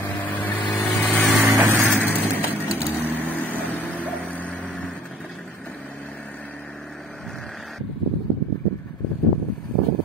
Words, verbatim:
(no speech)